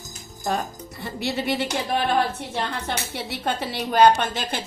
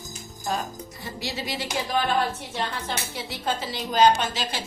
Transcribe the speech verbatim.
तो विधि विधि के दऽ रहल छी जे अहाँ सबके दिक्कत नहीं हुए अपन देखे